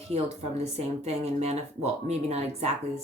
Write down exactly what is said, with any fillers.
healed from the same thing and manif- well, maybe not exactly the